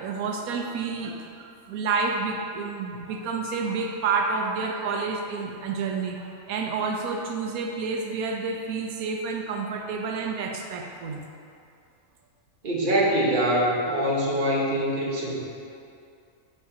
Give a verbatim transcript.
hostel feel life be- becomes a big part of their college in- journey, and also choose a place where they feel safe and comfortable and respectful. Exactly, yeah. Also, I think it's